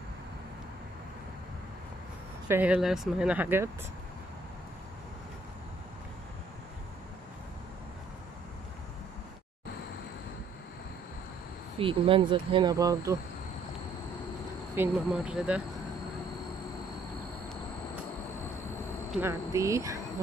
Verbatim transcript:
فهي اللي رسمه هنا حاجات. في منزل هنا برضو في الممر ده نعديه.